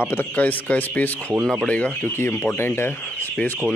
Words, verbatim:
यहाँ पे तक का इसका स्पेस खोलना पड़ेगा क्योंकि इम्पोर्टेंट है स्पेस खोलना।